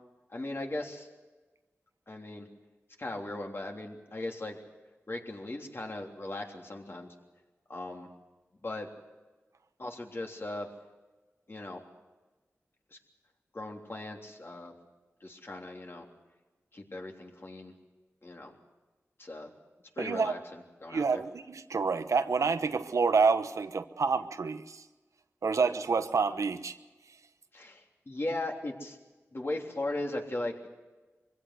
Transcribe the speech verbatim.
I mean, I guess, I mean, it's kind of a weird one, but I mean, I guess like raking leaves kind of relaxing sometimes. Um, but also just, uh, you know, just growing plants, uh, just trying to, you know, keep everything clean, you know, it's, uh, it's pretty you relaxing. Have, going you out have there. Leaves to rake. I, when I think of Florida, I always think of palm trees. Or is that just West Palm Beach? Yeah, it's the way Florida is. I feel like